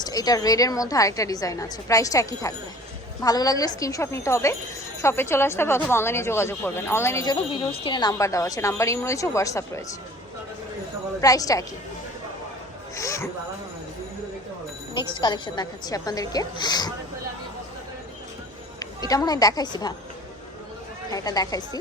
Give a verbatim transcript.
এটা রেডের মধ্যে আরেকটা ডিজাইন আছে, প্রাইসটা একই থাকবে। ভালো লাগলে স্ক্রিনশট নিতে হবে, শপে চলে আসতে হবে অথবা অনলাইনে যোগাযোগ করবেন। অনলাইনের জন্য ভিডিও স্ক্রিনে নাম্বার দেওয়া আছে, নাম্বার ইম রয়েছে, হোয়াটসঅ্যাপ রয়েছে, প্রাইসটা একই। নেক্সট কালেকশন দেখাচ্ছি আপনাদেরকে, এটা মনে হয় দেখাইছি, হ্যাঁ হ্যাঁ এটা দেখাইছি।